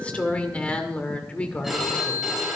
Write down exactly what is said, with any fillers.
story Nan learned regarding hope.